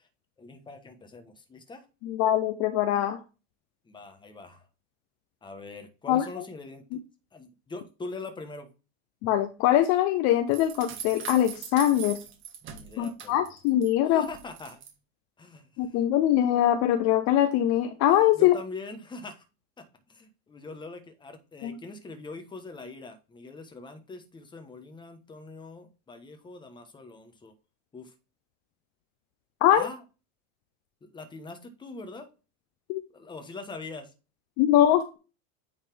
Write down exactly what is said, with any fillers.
El link para que empecemos. ¿Lista? Vale, preparada. Va, ahí va. A ver, ¿cuáles son los ingredientes? Yo, tú léela primero. Vale, ¿cuáles son los ingredientes del cóctel Alexander? Un libro. No tengo ni idea, pero creo que la tiene. ¡Ay, sí! Yo también. Yo leo la que. Eh, ¿Quién escribió Hijos de la Ira? Miguel de Cervantes, Tirso de Molina, Antonio Vallejo, Damaso Alonso. Uf. ¡Ay! Ah, la atinaste tú, ¿verdad? ¿O sí la sabías? No.